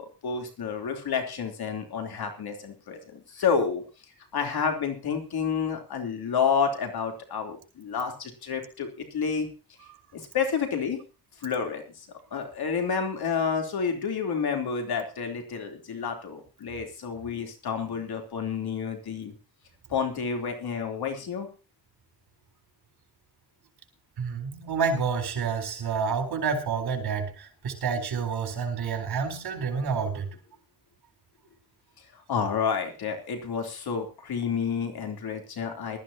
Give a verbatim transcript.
personal reflections and on happiness and presence. So, I have been thinking a lot about our last trip to Italy, specifically Florence. Uh, remember, uh, so you- do you remember that uh, little gelato place so we stumbled upon near the Ponte Ve- uh, Vecchio? Mhm. Oh my gosh, yes. Uh, how could I forget that? Pistachio was unreal. I am still dreaming about it. All right, uh, it was so creamy and rich. Uh, I